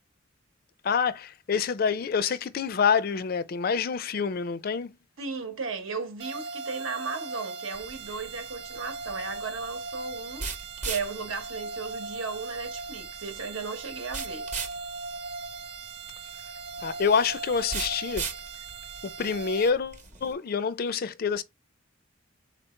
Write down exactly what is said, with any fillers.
Ah, esse daí, eu sei que tem vários, né? Tem mais de um filme, não tem? Sim, tem. Eu vi os que tem na Amazon, que é um e dois e a continuação. Aí agora lançou um, que é O Lugar Silencioso Dia um na Netflix. Esse eu ainda não cheguei a ver. Ah, eu acho que eu assisti o primeiro e eu não tenho certeza